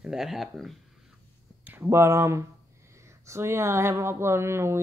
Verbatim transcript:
that happened. But, um, so yeah, I haven't uploaded in a week.